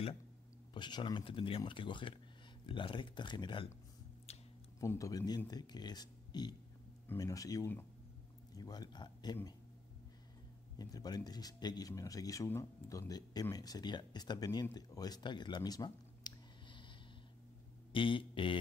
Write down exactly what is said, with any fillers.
pues solamente tendríamos que coger la recta general punto pendiente, que es I menos I uno igual a M, y entre paréntesis X menos X uno, donde M sería esta pendiente o esta, que es la misma, y eh,